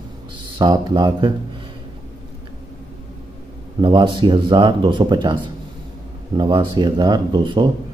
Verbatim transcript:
सात लाख नवासी हजार दो सौ पचास नवासी हजार दो सौ